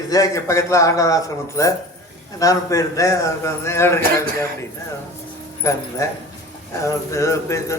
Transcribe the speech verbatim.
இங்கே பக்கத்தில் ஆண்டவர் ஆசிரமத்தில் நானும் போயிருந்தேன். ஏழரை ஏழரை அப்படின்னு சேர்ந்தேன். வந்து